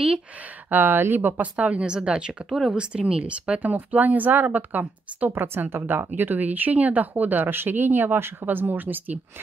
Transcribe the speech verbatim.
либо поставлены задачи, которые вы стремились. Поэтому в плане заработка сто процентов да, идет увеличение дохода, расширение ваших возможностей.